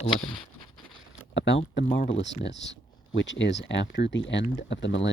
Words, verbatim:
eleven. About the marvelousness which is after the end of the millennium.